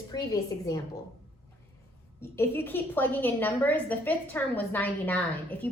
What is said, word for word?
Previous example. If you keep plugging in numbers, the fifth term was ninety-nine. If you